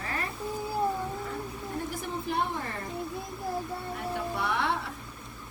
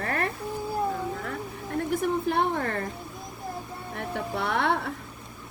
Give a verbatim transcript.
Ano gusto mo flower? Ito pa.